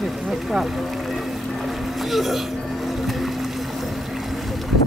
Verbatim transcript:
Let's stop.